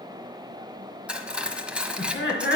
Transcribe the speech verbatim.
(no speech)